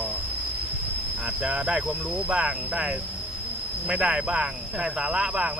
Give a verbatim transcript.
อาจจะได้ความรู้บ้างได้ไม่ได้บ้างได้สาระบ้าง